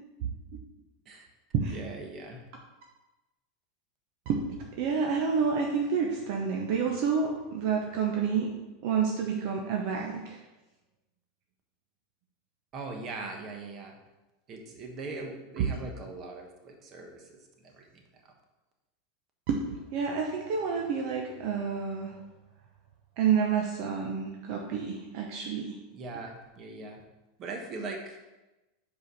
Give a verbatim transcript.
Yeah, yeah. Yeah, I don't know. I think they're expanding. They also, that company wants to become a bank. Oh yeah, yeah, yeah, yeah. It's it, they they have like a lot of like services and everything now. Yeah, I think they want to be like uh, an Amazon copy, actually. Yeah, yeah, yeah. But I feel like